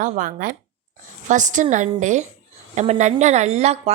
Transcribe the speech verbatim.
வாங்க. ஃபஸ்ட்டு நண்டு நம்ம நண்டை நல்லா